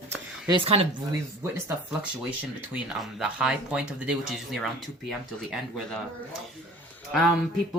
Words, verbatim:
It's kind of, we've witnessed a fluctuation between um the high point of the day, which is usually around two P M till the end, where the um people